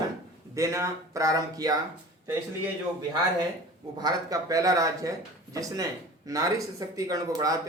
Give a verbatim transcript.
देना प्रारंभ किया। तो इसलिए जो बिहार है वो भारत का पहला राज्य है जिसने नारी सशक्तिकरण को बढ़ाते